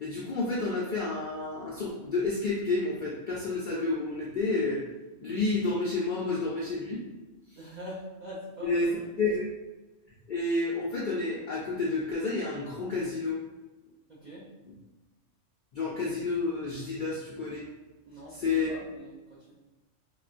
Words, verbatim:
Et du coup, en fait, on a fait un, un sorte de escape game, en fait. Personne ne savait où on était. Et lui, il dormait chez moi, moi, je dormais chez lui. C'est pas Et, possible. c'était- et en fait, on est à côté de Casa, il y a un grand casino. Ok. Genre casino euh, Jdidas, tu connais. Non, je connais C'est pas, mais continue.